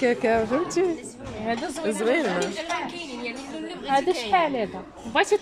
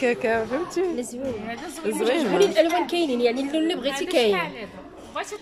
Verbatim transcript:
كاكا فهمتي زوين. الالوان كاينين يعني اللون اللي بغيتي كاين. بغيتي